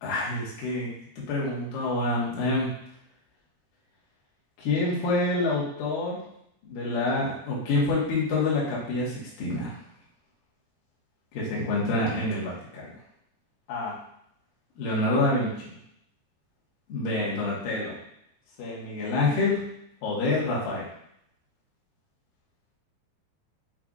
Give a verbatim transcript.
Ay, es que te pregunto ahora, em, ¿quién fue el autor de la, o quién fue el pintor de la Capilla Sixtina que se encuentra en el Vaticano? A. Leonardo da Vinci. B. Donatello. C. Miguel Ángel. O D. Rafael.